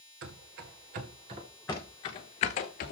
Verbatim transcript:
(no speech)